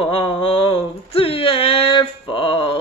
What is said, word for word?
F, two F.